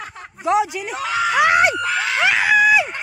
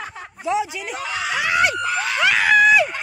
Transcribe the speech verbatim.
Go, Jenny. Ay!